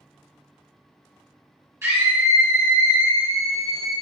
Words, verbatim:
(no speech)